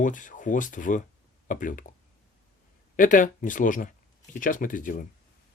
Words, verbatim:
Вот хвост в оплетку. Это несложно. Сейчас мы это сделаем.